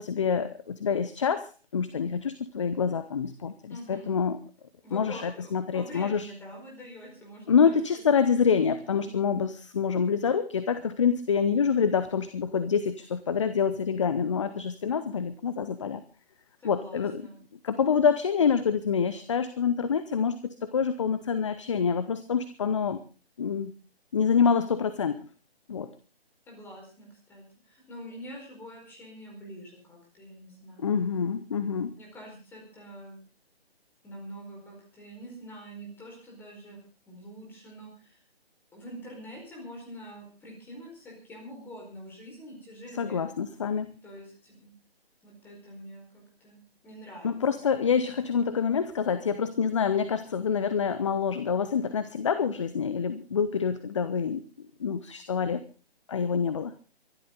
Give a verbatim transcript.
тебе, у тебя есть час, потому что я не хочу, чтобы твои глаза там испортились, Мгм. поэтому Вы можешь по это по смотреть, времени, можешь. да, вы даёте, может Но это быть. чисто ради зрения, потому что мы оба с мужем близоруки, и так-то, в принципе, я не вижу вреда в том, чтобы хоть десять часов подряд делать оригами, но это же спина заболит, глаза заболят. Вот, э, в Согласна. к по поводу общения между людьми, я считаю, что в интернете может быть такое же полноценное общение. Вопрос в том, чтобы оно, м, не занимало сто процентов. Вот. Согласна, кстати. Но мне живое общение ближе как-то, я не знаю. Мгм, мгм. Мне кажется, это намного как-то, я не знаю, не то, что даже лучше, но в интернете можно прикинуться кем угодно, в жизни тяжелее. Согласна с вами. То есть, м, вот это мне как-то не Ну, нравится. просто я еще хочу вам такой момент сказать. Я просто не знаю, мне кажется, вы, наверное, моложе, да? У вас интернет всегда был в жизни или был период, когда вы, ну, существовали, а его не было?